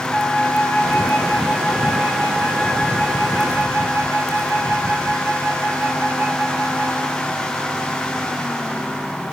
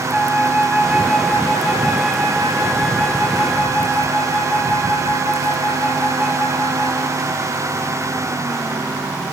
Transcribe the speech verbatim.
(no speech)